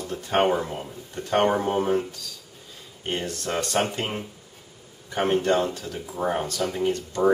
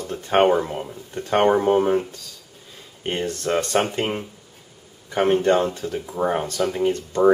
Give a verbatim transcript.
the tower moment. The tower moment is uh, something coming down to the ground. Something is burning.